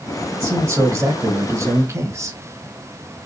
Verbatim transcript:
It sounds so exactly like his own case.